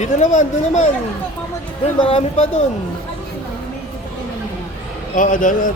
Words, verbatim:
Dito naman, doon naman. Doon, marami pa doon. Oo, doon.